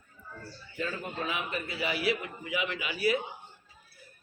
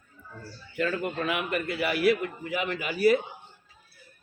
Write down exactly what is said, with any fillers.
चरण को प्रणाम करके जाइए, कुछ पूजा में डालिए।